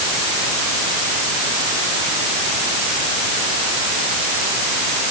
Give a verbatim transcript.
(no speech)